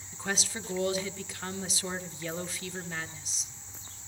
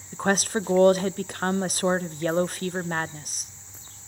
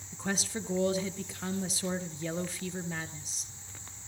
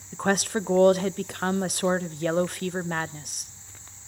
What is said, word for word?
The quest for gold had become a sort of yellow fever madness.